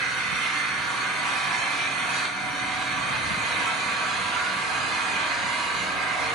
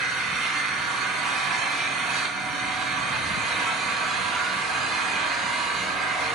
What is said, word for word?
(no speech)